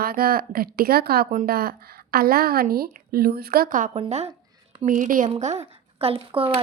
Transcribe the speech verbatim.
బాగా గట్టిగా కాకుండా అలా అని లూజ్గా కాకుండా మీడియంగా కలుపుకోవాలి.